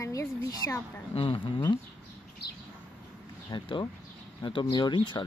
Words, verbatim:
Ես վիշապ եմ։ Ահա։ Հետո, հետո մի օր ինչ